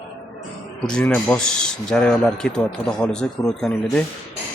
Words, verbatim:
Prujina bosish jarayonlari ketyapti. Xudo xolisa ko'rayotganinglardek